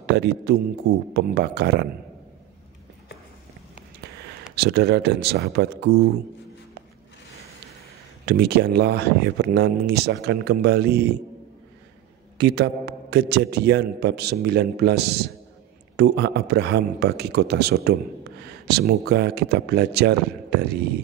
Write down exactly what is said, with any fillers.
dari tungku pembakaran. Saudara dan sahabatku, demikianlah Heffernan mengisahkan kembali kitab Kejadian bab sembilan belas, doa Abraham bagi kota Sodom. Semoga kita belajar dari